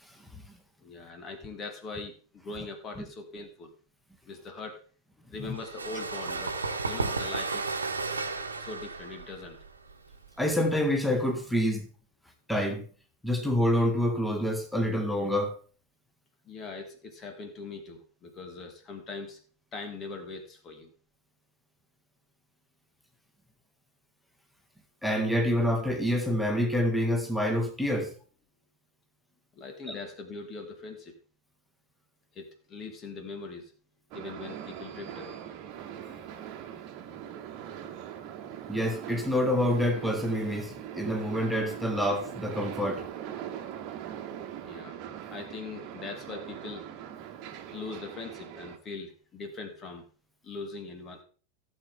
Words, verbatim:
Yeah, and I think that's why growing apart is so painful because the hurt remembers the old bond, but you know the life is so different. It doesn't. I sometimes wish I could freeze time just to hold on to a closeness a little longer. Yeah, it's it's happened to me too because uh, sometimes time never waits for you. And yet, even after years, a memory can bring a smile of tears. Well, I think that's the beauty of the friendship. It lives in the memories, even when people drift away. Yes, it's not about that person we miss. In the moment, that's the love, the comfort. Yeah, I think that's why people lose the friendship and feel different from losing anyone